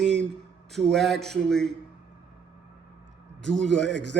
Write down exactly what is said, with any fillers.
seemed to actually do the exact